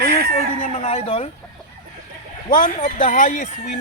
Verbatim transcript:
two years old din yan mga idol. One of the highest winners